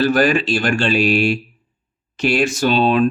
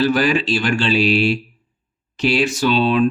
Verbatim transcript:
இவர்களே கேர்சோன்